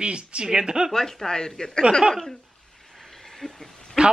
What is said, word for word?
Би чигээд. Бол та хоёр гээд.